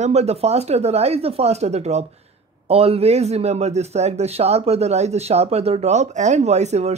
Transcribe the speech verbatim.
Remember, the faster the rise, the faster the drop. Always remember this fact, the sharper the rise, the sharper the drop, and vice versa.